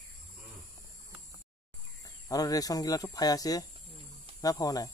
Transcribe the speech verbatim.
আৰু ৰেচন গিলাটো পাই আছে না পোৱা নাই